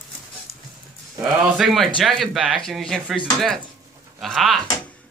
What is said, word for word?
I'll take my jacket back and you can't freeze to death. Aha!